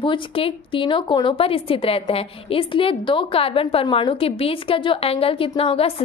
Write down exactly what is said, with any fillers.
भुज के तीनों कोणों पर स्थित रहते हैं, इसलिए दो कार्बन परमाणु के बीच का जो एंगल कितना होगा